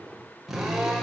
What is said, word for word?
(no speech)